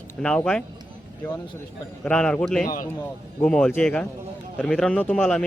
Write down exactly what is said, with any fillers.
नाव काय? राहणार कुठले? गुमावलचे आहे का? तर मित्रांनो तुम्हाला